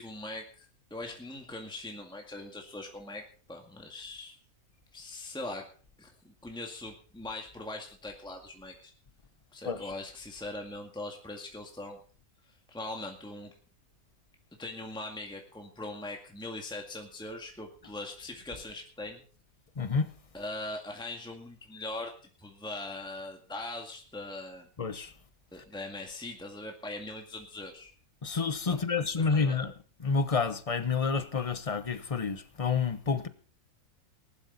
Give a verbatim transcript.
O Mac, eu acho que nunca mexi no Mac, já vi muitas pessoas com Mac, pá, mas sei lá, conheço mais por baixo do teclado os Macs. Por isso é que eu acho que sinceramente aos preços que eles estão, normalmente um, eu tenho uma amiga que comprou um Mac de mil e setecentos euros, que eu, pelas especificações que tenho, uhum. uh, arranjam muito melhor, tipo da, da Asus, da, da, da M S I, estás a ver, pá, é mil e duzentos euros. Se, se tu tivesses, imagina, no meu caso, pá, é mil euros para gastar, o que é que farias? Para um, para um...